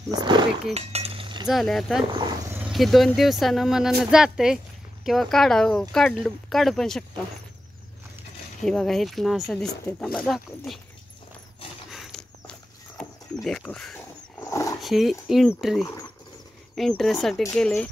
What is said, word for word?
मस्तपैकी झालं. आता की दोन दिवसानं मनानं जाते किंवा काढावं काढ काढू पण शकतो. हे बघा इथनं असं दिसते. थांबा दाखवते. देखो ही एंट्री एंट्रीसाठी केले.